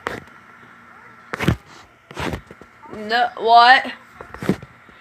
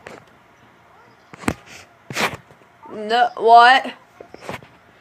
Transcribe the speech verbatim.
No, what?